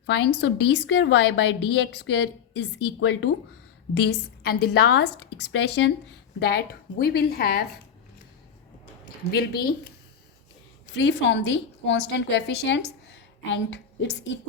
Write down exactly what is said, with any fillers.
Fine. So d square y by dx square is equal to this. And the last expression that we will have will be free from the constant coefficients, and it's equal